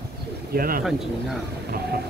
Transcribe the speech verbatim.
嫌な。感じな。